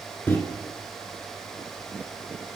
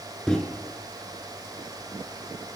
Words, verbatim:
(no speech)